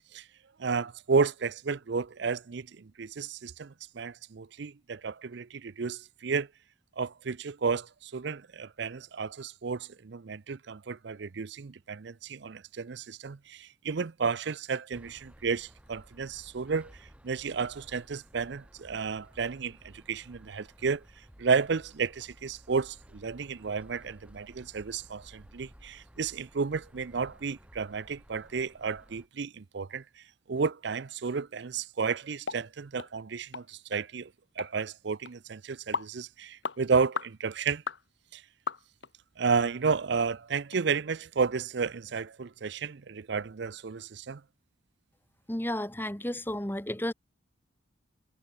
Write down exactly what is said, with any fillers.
Uh, supports flexible growth as needs increases, system expands smoothly, the adaptability reduces fear of future cost. Solar uh, panels also supports you know, mental comfort by reducing dependency on external system. Even partial self-generation creates confidence. Solar energy also strengthens balance, uh, planning in education and healthcare. Reliable electricity supports learning environment and the medical service constantly. These improvements may not be dramatic, but they are deeply important. Over time, solar panels quietly strengthen the foundation of the society of, by supporting essential services without interruption. Uh, you know, uh, thank you very much for this uh, insightful session regarding the solar system. Yeah, thank you so much. It was